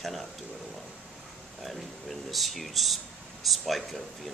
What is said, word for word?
cannot do it alone. And in this huge spike of, you know,